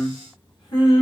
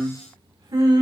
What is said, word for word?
(no speech)